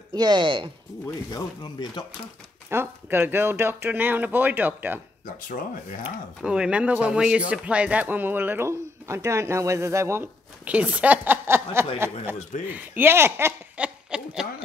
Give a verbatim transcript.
Yeah. Ooh, there you go. You want to be a doctor? Oh, got a girl doctor now and a boy doctor. That's right, we have. Oh, remember when we used to play that when we were little? I don't know whether they want kids. I played it when it was big. Yeah. Oh,